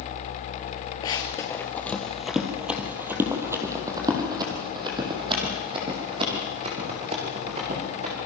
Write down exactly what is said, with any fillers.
(no speech)